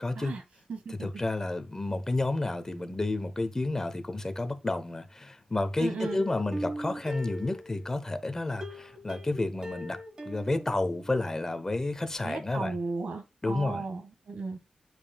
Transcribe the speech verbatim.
Có chứ, À. thì thực ra là một cái nhóm nào thì mình đi một cái chuyến nào thì cũng sẽ có bất đồng à. Mà Ừm, cái cái ừm. thứ mà mình gặp khó khăn nhiều nhất thì có thể đó là là cái việc mà mình đặt, ờ, vé tàu với lại là vé khách Vé sạn á bạn. tàu hả? Đúng rồi. Ồ, ừm, ừm.